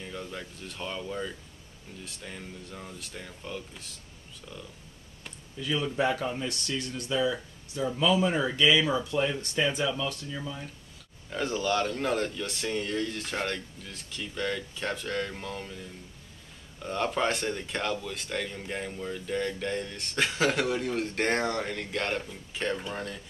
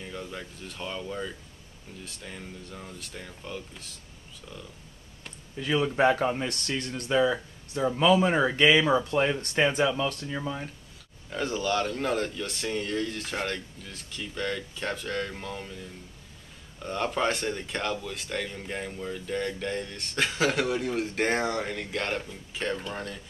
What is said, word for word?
It goes back to just hard work and just staying in the zone, just staying focused. So, as you look back on this season, is there is there a moment or a game or a play that stands out most in your mind? There's a lot of, you know, that your senior year, you just try to just keep every, capture every moment. And uh, I'll probably say the Cowboys Stadium game where Derek Davis, when he was down and he got up and kept running.